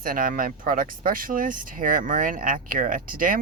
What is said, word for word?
And I'm my product specialist here at Marin Acura. Today I'm